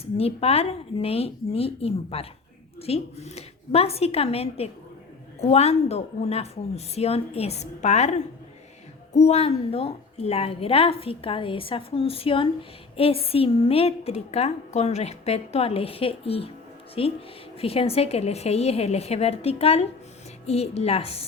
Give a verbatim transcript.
ni par ni, ni impar, ¿sí? Básicamente, cuando una función es par, cuando la gráfica de esa función es simétrica con respecto al eje Y, ¿sí? Fíjense que el eje Y es el eje vertical y las